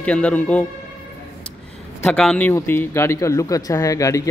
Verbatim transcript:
के अंदर उनको थकान नहीं होती, गाड़ी का लुक अच्छा है, गाड़ी के